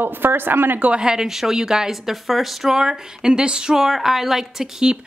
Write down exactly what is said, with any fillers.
First, I'm gonna go ahead and show you guys the first drawer. In this drawer, I like to keep